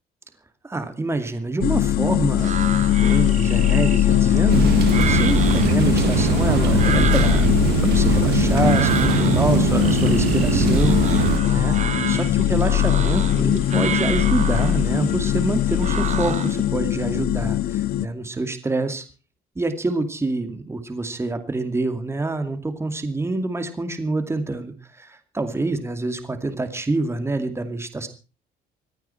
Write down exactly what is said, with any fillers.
Ah, imagina, de uma forma bem genérica dizendo, sim, também a meditação ela é para você relaxar, você controlar a sua, a sua respiração, né? Só que o relaxamento ele pode ajudar, né, a você manter o seu foco, você pode ajudar, né, no seu estresse. E aquilo que o que você aprendeu, né, "Ah, não estou conseguindo, mas continua tentando". Talvez, né, às vezes com a tentativa, né, ali da meditação